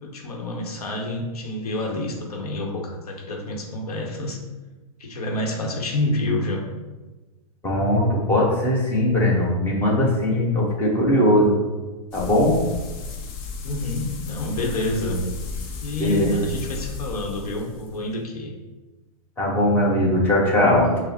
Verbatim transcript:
Eu te mando uma mensagem, te envio a lista também, eu vou catar aqui das minhas conversas, o que tiver mais fácil eu te envio, viu. Pronto, pode ser sim, Breno. Me manda sim, eu fiquei curioso, tá bom? Uhum. Não, beleza. E a Beleza. gente vai se falando, viu. Eu vou indo aqui. Tá bom, meu amigo. Tchau, tchau.